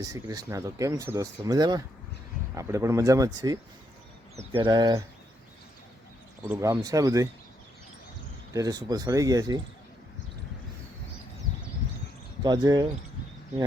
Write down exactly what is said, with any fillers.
જય શ્રી કૃષ્ણ. તો કેમ છો દોસ્તો? મજામાં? આપણે પણ મજામાં જ છીએ. અત્યારે આપણું ગામ છે બધું ટેરેસ ઉપર ચડી ગયા છીએ. તો આજે